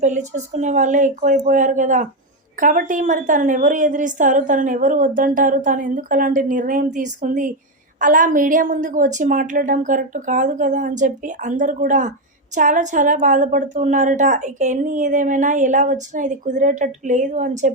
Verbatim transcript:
పెళ్లి చేసుకునే వాళ్ళే ఎక్కువైపోయారు కదా. కాబట్టి మరి తనను ఎవరు ఎదిరిస్తారు, తనను ఎవరు వద్దంటారు, తను ఎందుకు అలాంటి నిర్ణయం తీసుకుంది, అలా మీడియా ముందుకు వచ్చి మాట్లాడడం కరెక్ట్ కాదు కదా అని చెప్పి అందరూ కూడా చాలా చాలా బాధపడుతూ ఉన్నారట. ఇక ఎన్ని ఏదేమైనా ఎలా వచ్చినా ఇది కుదిరేటట్టు లేదు అని చెప్పి